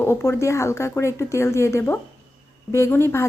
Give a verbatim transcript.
ওপর দিয়ে হালকা করে একটু তেল দিয়ে দেব। বেগুনি ভাজা